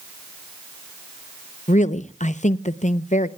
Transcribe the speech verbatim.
Really, I think the thing very